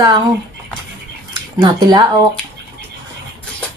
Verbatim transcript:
Lang na tilaok.